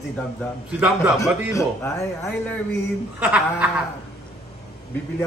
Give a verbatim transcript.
Si Damdam. Si Damdam, batiin mo. Hi, hi Lerwin. uh, bibili